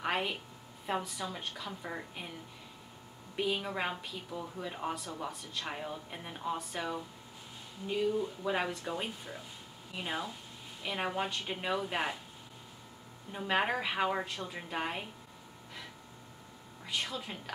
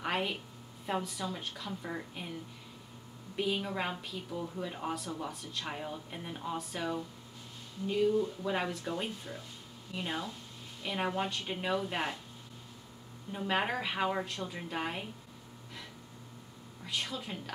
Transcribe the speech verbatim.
I found so much comfort in being around people who had also lost a child and then also knew what I was going through, you know? And I want you to know that no matter how our children die, our children die.